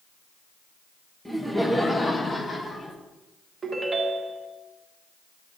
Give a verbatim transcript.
(no speech)